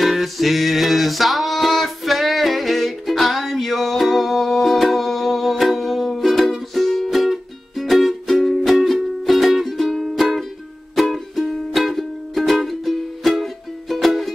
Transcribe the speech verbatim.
This is our fate, I'm yours.